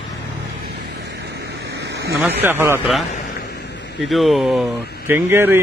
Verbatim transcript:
ನಮಸ್ತೆ ಅಹೋರಾತ್ರ. ಇದು ಕೆಂಗೇರಿ